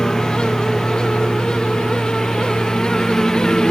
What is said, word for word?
(no speech)